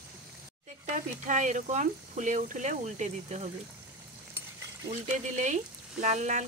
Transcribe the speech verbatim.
প্রত্যেকটা পিঠা এরকম ফুলে উঠলে উল্টে দিতে হবে। উল্টে দিলেই লাল লাল